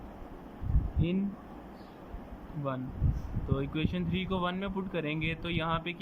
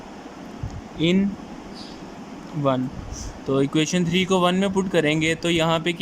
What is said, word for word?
In one. तो equation three को one में पुट करेंगे तो यहाँ पे